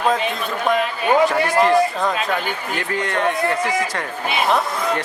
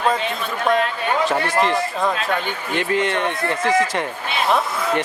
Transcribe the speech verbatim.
तीस रुपये चालीस तीस हाँ चालीस ये भी एस एस सी है।